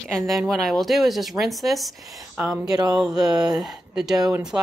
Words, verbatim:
And then what I will do is just rinse this, um, get all the, the dough and flour